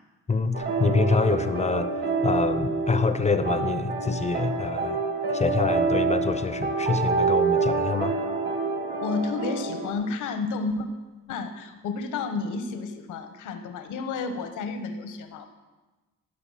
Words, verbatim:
嗯，你平常有什么呃爱好之类的吗？你自己呃闲下来，你都一般做些什么事情？能跟我们讲一下吗？我特别喜欢看动漫，我不知道你喜不喜欢看动漫，因为我在日本留学嘛，